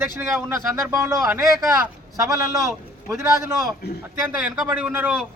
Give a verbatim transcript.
అధ్యక్షునిగా ఉన్న సందర్భంలో అనేక సభలలో ముదిరాజులు అత్యంత వెనుకబడి ఉన్నారు.